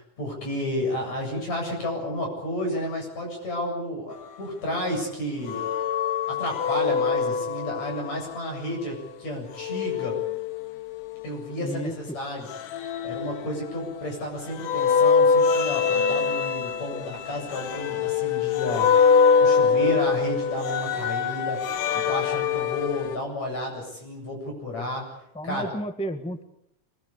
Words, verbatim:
Porque a, a gente acha que é uma coisa, né? Mas pode ter algo por trás que atrapalha mais, assim, ainda, ainda mais com a rede que é antiga. Eu vi essa necessidade. Era uma coisa que eu prestava sempre atenção, sempre quando eu estava no ponto da casa de alguém, acendia o chuveiro, a rede dava uma caída. Eu tô achando que eu vou dar uma olhada assim, vou procurar. Só Cara, mais uma pergunta.